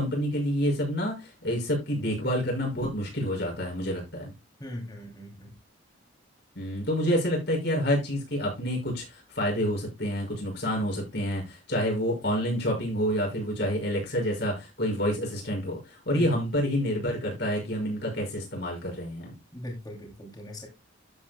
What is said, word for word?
Company के लिए ये सब ना इस सब की देखभाल करना बहुत मुश्किल हो जाता है, मुझे लगता है। हुँ, हुँ, हुँ, हुँ। हुँ, तो मुझे ऐसे लगता है कि यार हर चीज़ के अपने कुछ फ़ायदे हो सकते हैं, कुछ नुकसान हो सकते हैं, चाहे वो ऑनलाइन शॉपिंग हो या फिर वो चाहे एलेक्सा जैसा कोई वॉइस असिस्टेंट हो, और ये हम पर ही निर्भर करता है कि हम इनका कैसे इस्तेमाल कर रहे हैं। बिल्कुल, बिल्कुल, तूने सही